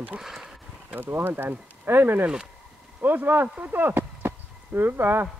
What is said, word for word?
No tuohon tän. Ei mene lupa. Usva, tuo tuo. Hyvä.